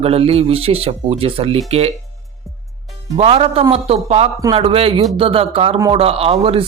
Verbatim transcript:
ಗಳಲ್ಲಿ ವಿಶೇಷ ಪೂಜೆ ಸಲ್ಲಿಕೆ. ಭಾರತ ಮತ್ತು ಪಾಕ್ ನಡುವೆ ಯುದ್ಧದ ಕಾರ್ಮೋಡ ಆವರಿಸಿ